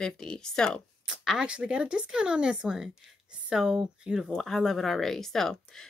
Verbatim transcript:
fifty. So I actually got a discount on this one. So beautiful. I love it already. So